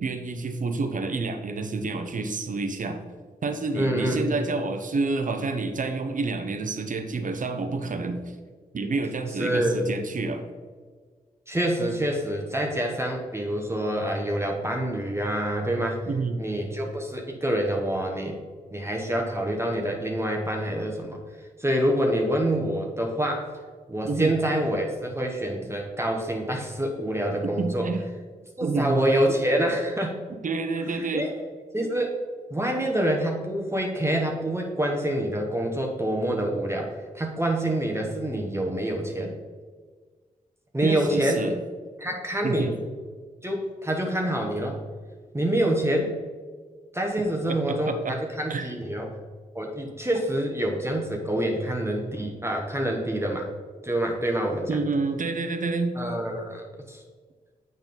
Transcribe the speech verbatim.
愿意去付出可能一两年的时间，我去试一下。但是你你现在嗯嗯，叫我是，好像你再用一两年的时间，基本上我不可能，也没有这样子一个时间是。去了。确实确实，再加上比如说呃有了伴侣啊，对吗？嗯，你就不是一个人的哇，你你还需要考虑到你的另外一半还是什么。所以如果你问我的话，我现嗯在我也是会选择高薪但是无聊的工作，至少我有钱啊。对对对因对，为其实外面的人他不会 care，他不会关心你的工作多么的无聊，他关心你的是你有没有钱。你确有钱，实是。他看你嗯就他就看好你了。你没有钱，在现实生活中他就看低你了。我你确实有这样子狗眼看人低啊、看人低的嘛，对吗？对吗？我们讲，嗯嗯，对对对对对。呃，